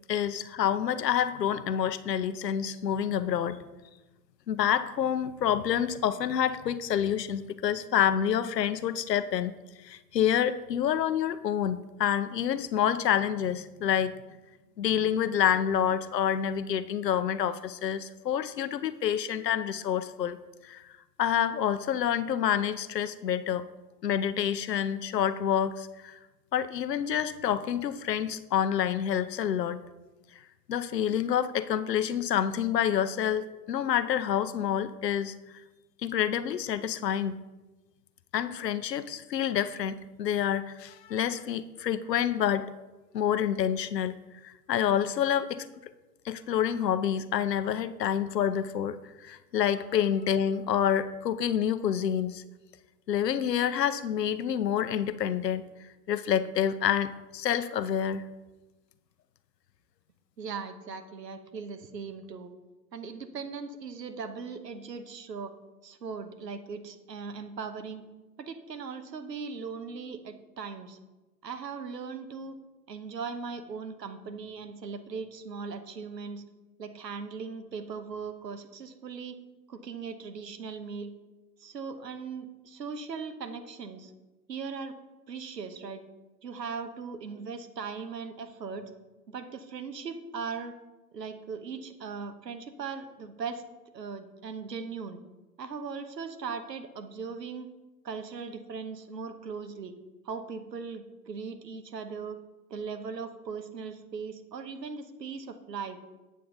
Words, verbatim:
is how much I have grown emotionally since moving abroad. Back home, problems often had quick solutions because family or friends would step in. Here, you are on your own, and even small challenges like dealing with landlords or navigating government offices force you to be patient and resourceful. I have also learned to manage stress better. Meditation, short walks, or even just talking to friends online helps a lot. The feeling of accomplishing something by yourself, no matter how small, is incredibly satisfying. And friendships feel different. They are less fe- frequent but more intentional. I also love exp- exploring hobbies I never had time for before, like painting or cooking new cuisines. Living here has made me more independent, reflective, and self aware. Yeah, exactly. I feel the same too. And independence is a double edged sword, like it's uh, empowering, but it can also be lonely at times. I have learned to enjoy my own company and celebrate small achievements like handling paperwork or successfully cooking a traditional meal. So, and social connections here are precious, right? You have to invest time and effort, but the friendship are like uh, each uh, friendship are the best uh, and genuine. I have also started observing cultural difference more closely, how people greet each other, the level of personal space, or even the space of life.